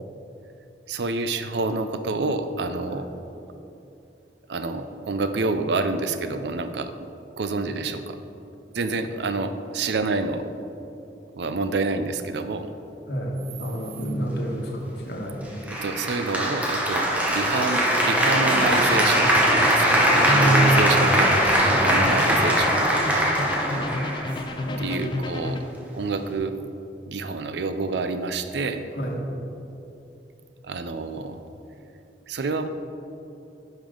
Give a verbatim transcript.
そういう手法のことをあのあの音楽用語があるんですけども、なんかご存知でしょうか？全然あの知らないのは問題ないんですけども、えー、あの何というか知らない、えっと、そういうのを、えっと、リハーモナイゼーションと言いますか、リハーモナイゼーションっていうこう音楽技法の用語がありまして、はい、あのそれは